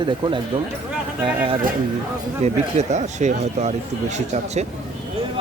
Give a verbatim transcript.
দেখুন একদম, আর যে বিক্রেতা সে হয়তো আর একটু বেশি চাচ্ছে।